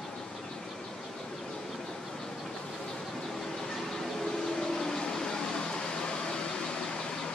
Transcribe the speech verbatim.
(no speech)